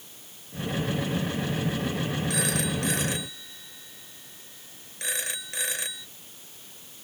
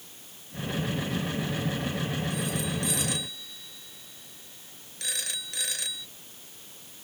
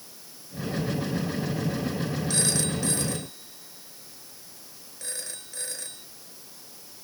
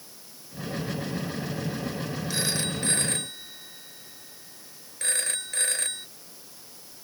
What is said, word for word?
(no speech)